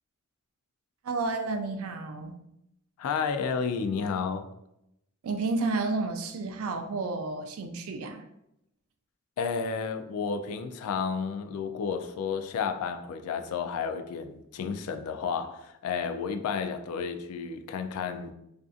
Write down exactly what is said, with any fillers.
Hello, Evan，你好。嗨，Ellie，你好。你平常有什么嗜好或兴趣呀？诶，我平常如果说下班回家之后还有一点精神的话，诶，我一般来讲都会去看看